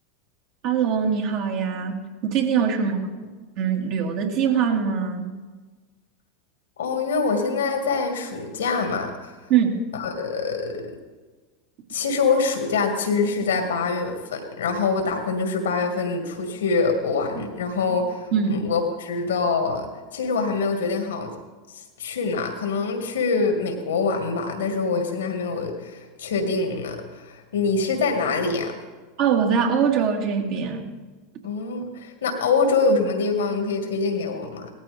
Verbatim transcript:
Hello，你好呀，你最近有什么嗯旅游的计划吗？哦，因为我现在在暑假嘛，嗯其实我暑假其实是在八月份，然后我打算就是八月份出去玩，然后嗯，嗯，我不知道，其实我还没有决定好去哪，可能去美国玩吧，但是我现在还没有确定呢。你是在哪里呀？哦，我在欧洲这边。哦，那欧洲有什么地方可以推荐给我吗？